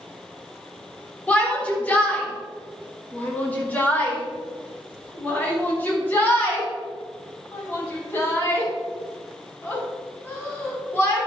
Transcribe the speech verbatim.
Why won't you die? Why won't you die? Why won't you die? Why won't you die? Why?